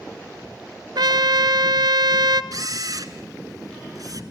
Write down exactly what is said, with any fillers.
(no speech)